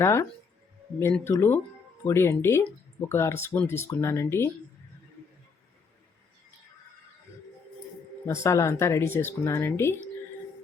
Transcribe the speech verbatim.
మెంతులు పొడి అండి, ఒక అర స్పూన్ తీసుకున్నానండి. మసాలా అంతా రెడీ చేసుకున్నానండి.